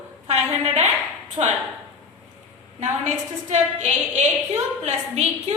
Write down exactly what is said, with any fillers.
five hundred twelve. Now next step, a, a cube plus b cube